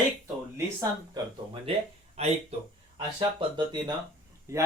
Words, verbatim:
ऐकतो, लिसन करतो म्हणजे ऐकतो. अशा पद्धतीनं या